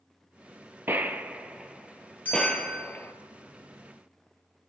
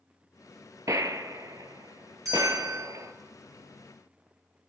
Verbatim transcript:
(no speech)